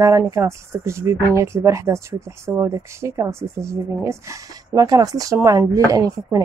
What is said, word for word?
راني كنغسل داك الجبيبينيات البارح درت شويه الحسوه وداك الشيء كنغسل في الجبيبينيات ما كنغسلش الماء عن بليل لاني كنكون